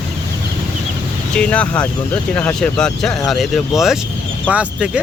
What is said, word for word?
চীনা হাঁস বন্ধুরা, চীনা হাঁসের বাচ্চা, আর এদের বয়স পাঁচ থেকে